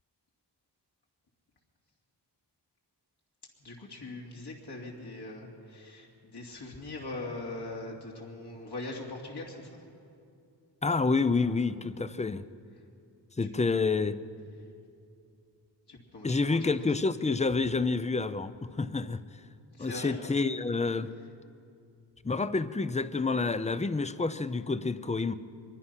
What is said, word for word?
Du coup, tu disais que tu avais des, euh, des souvenirs euh, de ton voyage au Portugal, c'est ça? Ah oui, oui, oui, tout à fait. Tu, C'était, tu, bon, j'ai dis-moi vu tout. quelque chose que j'avais jamais vu avant. C'est vrai? C'était, euh, je me rappelle plus exactement la, la ville, mais je crois que c'est du côté de Coïmbra.